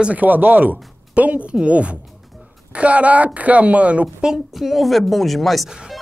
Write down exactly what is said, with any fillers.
Coisa que eu adoro, pão com ovo. Caraca, mano, pão com ovo é bom demais.